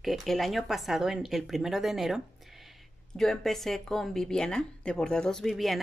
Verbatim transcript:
que el año pasado, en el primero de enero, yo empecé con Viviana, de Bordados Viviana,